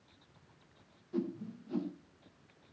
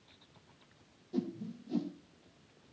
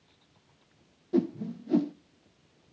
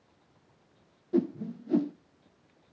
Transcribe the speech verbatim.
(no speech)